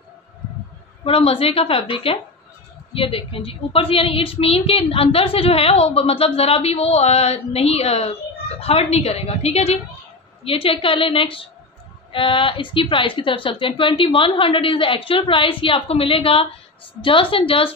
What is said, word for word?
बड़ा मज़े का फैब्रिक है, ये देखें जी ऊपर से, यानी इट्स मीन के अंदर से जो है वो मतलब ज़रा भी वो आ, नहीं आ, हर्ट नहीं करेगा। ठीक है जी, ये चेक कर लें। नेक्स्ट इसकी प्राइस की तरफ चलते हैं। Twenty one hundred is the actual price. ये आपको मिलेगा जस्ट एंड जस्ट